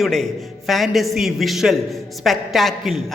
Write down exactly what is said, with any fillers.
fantasy visual spectacle